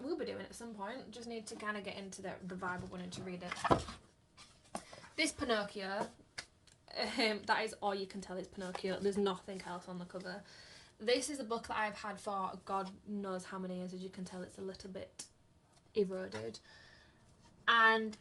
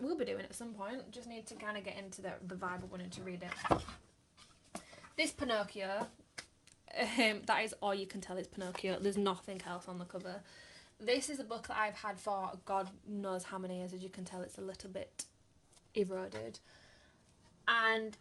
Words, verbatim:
We'll be doing it at some point. Just need to kind of get into the, the vibe of wanting to read it. This Pinocchio, um, that is all you can tell it's Pinocchio. There's nothing else on the cover. This is a book that I've had for God knows how many years. As you can tell, it's a little bit eroded. And